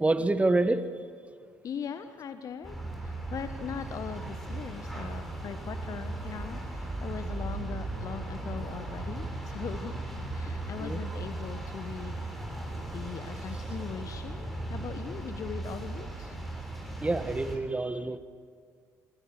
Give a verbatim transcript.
Watched it already? Yeah, I did. But not all of the series. Uh, Harry Potter, you know, it was long, long ago already. So I wasn't able to read the uh, continuation. How about you? Did you read all the books? Yeah, I did read all the book.